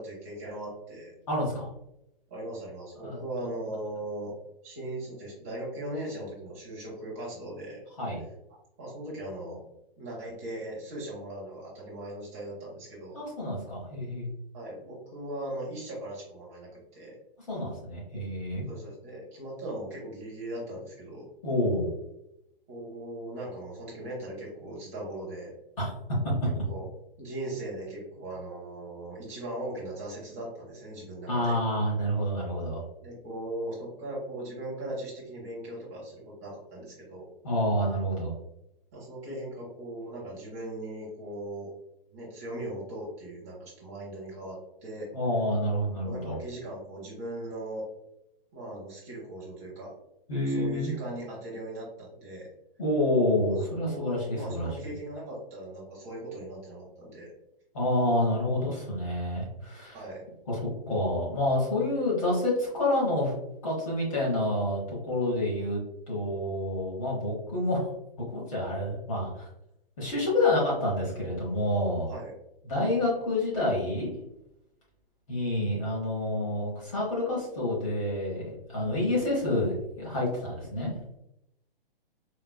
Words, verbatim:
っていう経験はあって。あるんすか？ありますあります。僕はあの、新卒で大学よねん生の時の就職活動で、はい。まあ、その時はあの、内定数社もらうのが当たり前の時代だったんですけど。あ、そうなんすか。へえ。はい、僕はあの、いっ社からしかもらえなくって。そうなんすね。へえ。そうですそうです。で、決まったのも結構ギリギリだったんですけど。おお。もう、なんかもうその時メンタル結構ズタボロで、結構、人生で結構あの、一番大きな挫折だったんですね、自分の中で。ああ、なるほどなるほど。で、こう、そっからこう自分から自主的に勉強とかすることなかったんですけど。ああ、なるほど。ま、その経験からこう、なんか自分にこう、ね、強みを持とうっていうなんかちょっとマインドに変わって、ああ、なるほどなるこうなんかほど。空き時間をこう自分の、まあ、あの、スキル向上というか、へそういう時え。間に当てるようになったんで。ま、おお、それは素晴その、らしい素まあ、その経晴らしい。験がなかったらなんかそういうことになってなかったんで。ああ、なるほどっすね。はい。そっかそっか。まあ、そういう挫折からの復活みたいなところで言うと、まあ僕も、僕もじゃあ、あれ、まあ、就職ではなかったんですけれども、はい。大学時代に、あの、サークル活動で、あの、イーエスエス入ってたんですね。